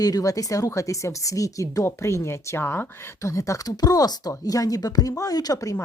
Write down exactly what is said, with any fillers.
рухатися в світі до прийняття, то не так то просто. Я ніби приймаюча, приймаю.